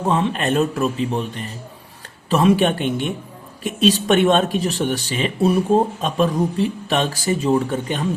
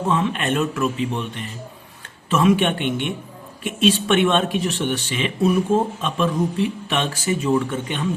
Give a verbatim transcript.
को हम एलोट्रोपी बोलते हैं। तो हम क्या कहेंगे कि इस परिवार के जो सदस्य हैं उनको अपर रूपी ताक से जोड़ करके हम